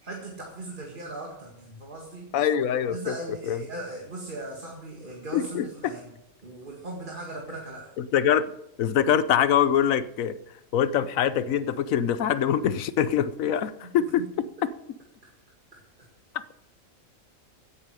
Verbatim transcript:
حته تحفيز وتشجيع اكتر، يعني فاهم قصدي؟ ايوه ايوه، لسه فهمت فهمت. يعني بص يا صاحبي، الجواز سنه الحياه، والحب ده حاجه ربنا خلقها. افتكرت افتكرت حاجه، هو بيقول لك هو انت في حياتك دي انت فاكر ان في حد ممكن يشاركك فيها؟